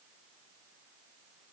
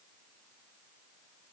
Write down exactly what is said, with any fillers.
(no speech)